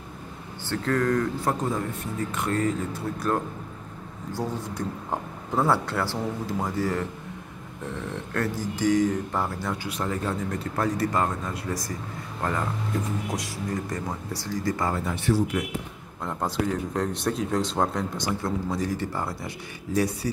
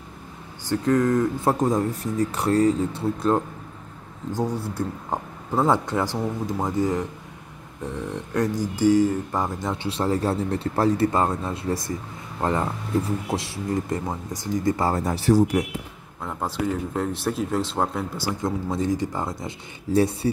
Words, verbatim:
c'est que une fois que vous avez fini de créer les trucs là, ils vont vous ah, pendant la création, on va vous demander euh, euh, une idée, parrainage, tout ça. Les gars, ne mettez pas l'idée parrainage, laissez. Voilà, et vous continuez le paiement. Laissez l'idée parrainage, s'il vous plaît. Voilà, parce que je sais qu'il va recevoir plein de personnes qui vont me demander l'idée parrainage. Laissez